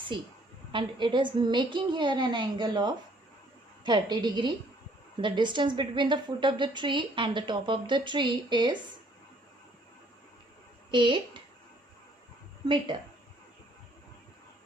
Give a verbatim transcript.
C, and it is making here an angle of thirty degree. The distance between the foot of the tree and the top of the tree is eight meter.